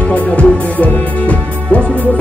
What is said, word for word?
Espalha muito indolente. Gosto de você.